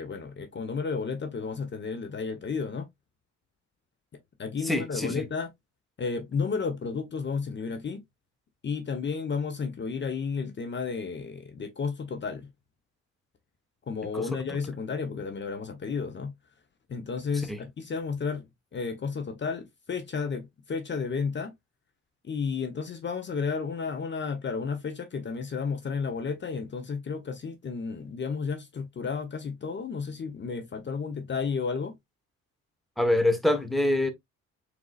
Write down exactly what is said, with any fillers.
Bueno, eh, con número de boleta, pues vamos a tener el detalle del pedido, ¿no? Ya, aquí Sí, número de sí, sí. boleta, eh, número de productos vamos a incluir aquí y también vamos a incluir ahí el tema de, de costo total, como El costo una llave total. secundaria, porque también lo hablamos a pedidos, ¿no? Entonces, Sí. aquí se va a mostrar eh, costo total, fecha de, fecha de venta y entonces vamos a agregar una, una, claro, una fecha que también se va a mostrar en la boleta y entonces creo que así, ten- digamos, ya estructurado casi todo. No sé si me faltó algún detalle o algo. A ver, está.